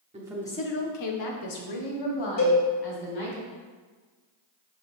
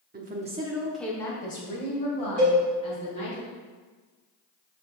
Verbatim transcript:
And from the citadel came back this ringing reply, as the night